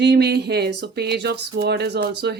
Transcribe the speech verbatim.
में है. So page of sword is also